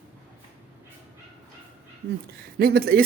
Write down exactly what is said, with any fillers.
नहीं मतलब ये